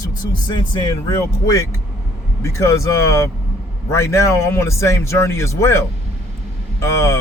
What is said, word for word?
Some two cents in real quick because uh, right now I'm on the same journey as well. Uh,